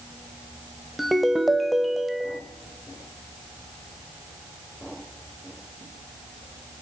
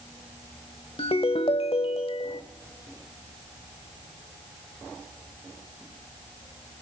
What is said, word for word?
(no speech)